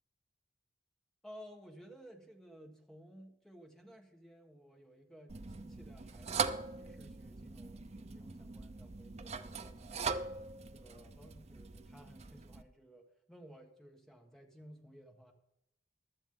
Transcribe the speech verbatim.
呃，我觉得这个从就是我前段时间我有一个亲戚的孩子也是学金融学金融相关的回国，这个嗯就是他很很喜欢这个问我就是想在金融从业的话。